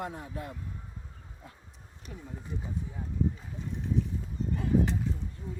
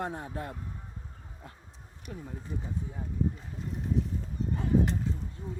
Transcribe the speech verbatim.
Ana adabu. Ah, nimalizie kazi yake. Nzuri.